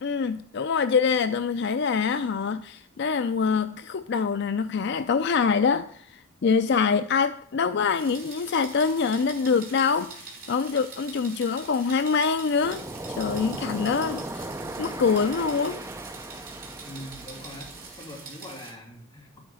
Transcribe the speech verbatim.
Ừm, đúng rồi, cho nên là tôi mới thấy là á họ đó là ờ, cái khúc đầu này nó khá là tấu hài đó. Vậy xài ai đâu có ai nghĩ đến xài tên nhện nên được đâu. Ông được ông trùng trường ông còn hoang mang nữa. Trời ơi, cái cảnh đó mắc cười lắm luôn á. Ừm, đúng rồi á. Pháp luật cũng, gọi là,